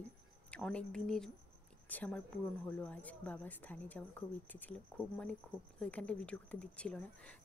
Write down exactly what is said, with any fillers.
অনেক দিনের ইচ্ছা আমার পূরণ হলো আজ বাবার স্থানে যাওয়ার খুব ইচ্ছে ছিল, খুব মানে খুব। তো এখানটা ভিডিও করতে দিচ্ছিল না,